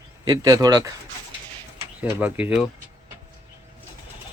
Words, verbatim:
એ રીતે થોડાક છે બાકી જો